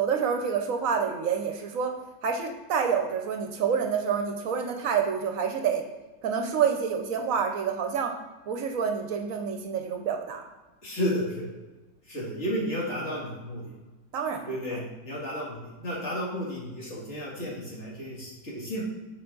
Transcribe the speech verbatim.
有的时候这个说话的语言也是说，还是带有着说你求人的时候，你求人的态度就还是得可能说一些有些话，这个好像不是说你真正内心的这种表达。是的，是的，是的，因为你要达到你的目的，当然，对不对？你要达到目的，那达到目的，你首先要建立起来这个这个信任。